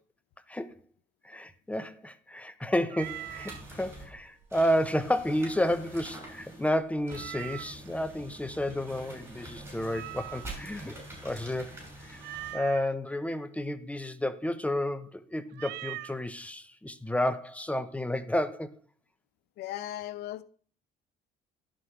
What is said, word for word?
Yeah. uh, laughing is uh, because nothing says, nothing says, I don't know if this is the right one. Was, uh, and remember thinking if this is the future, if the future is, is drunk, something like that. Yeah, I was